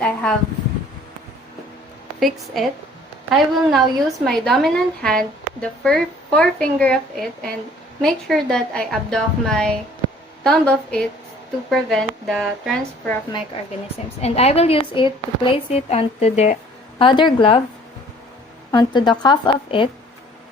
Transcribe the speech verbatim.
I have fixed it, I will now use my dominant hand, the forefinger of it, and make sure that I abduct my thumb of it to prevent the transfer of microorganisms. And I will use it to place it onto the other glove, onto the cuff of it.